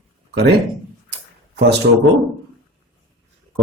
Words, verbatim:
करें first row को